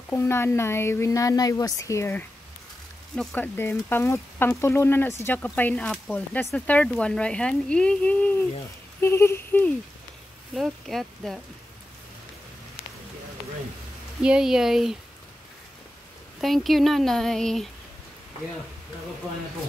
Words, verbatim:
Kung nanay, when nanay was here. Look at them. Pang, pangtulo na na si Jaka pineapple. That's the third one, right, Han? Eehee. Yeah. Eehee. Look at that. Yay, yay. Thank you, nanay. Yeah, have a pineapple.